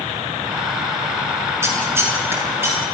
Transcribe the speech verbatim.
(no speech)